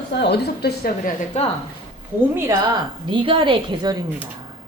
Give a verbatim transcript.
어디서부터 시작을 해야 될까? 봄이라 리갈의 계절입니다.